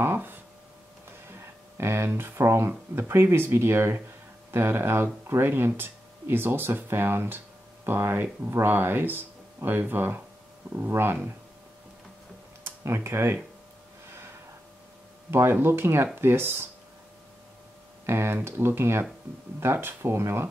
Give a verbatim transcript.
half. And from the previous video, that our gradient is also found by rise over run. Okay. By looking at this and looking at that formula,